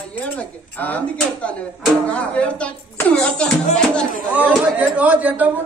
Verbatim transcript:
ఏడవకి ఎందుకు ఏడతాను ఏడతాను